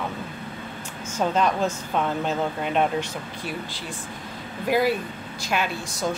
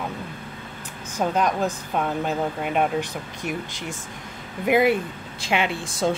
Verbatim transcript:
Um, so that was fun. My little granddaughter's so cute. She's very chatty, social.